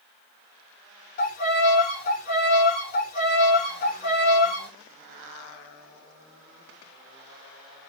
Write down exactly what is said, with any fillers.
(no speech)